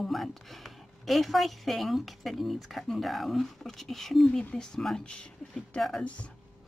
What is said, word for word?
moment. If I think that it needs cutting down, which it shouldn't be this much, if it does,